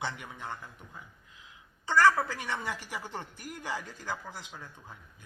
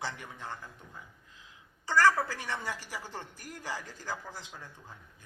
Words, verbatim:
Bukan dia menyalahkan Tuhan. Kenapa Penina menyakiti aku terus? Tidak, dia tidak protes pada Tuhan.